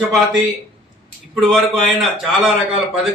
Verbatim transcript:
పక్షపాతి. ఇప్పటి వరకు ఆయన చాలా రకాల పథకాలు